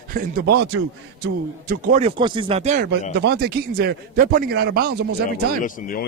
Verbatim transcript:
and the ball to to to Cordy. Of course, he's not there, but yeah. Devontae Keaton's there. They're putting it out of bounds almost yeah, every well, time. Listen, the only